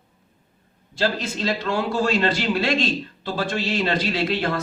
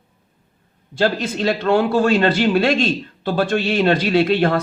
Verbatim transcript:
जब इस इलेक्ट्रॉन को वो एनर्जी मिलेगी तो बच्चों ये एनर्जी लेके यहां